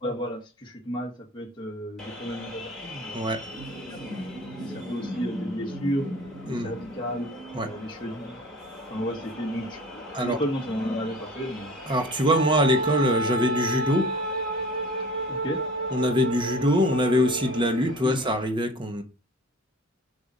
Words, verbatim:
Ouais, voilà, si tu chutes mal, ça peut être, heu, des problèmes Ouais. Ça peut aussi, heu, des blessures, les Mmh. cervicales, Ouais. heu, les chevilles. Enfin ouais, c'était donc ch à Alors l'école, non, ça m'en avait pas fait, mais alors tu vois, moi à l'école, heu, j'avais du judo. OK. On avait du judo, on avait aussi de la lutte, ouais, ça arrivait qu'on